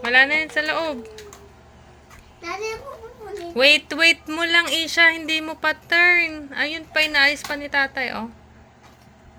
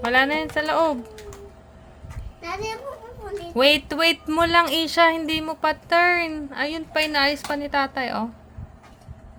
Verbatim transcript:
Wala na yan sa loob. Wait, wait mo lang, Isha. Hindi mo pa turn. Ayun pa, inaayos pa ni tatay, oh.